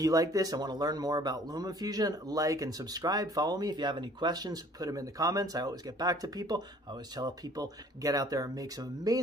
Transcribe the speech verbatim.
If you like this and want to learn more about LumaFusion, like and subscribe. Follow me. If you have any questions, put them in the comments. I always get back to people. I always tell people, get out there and make some amazing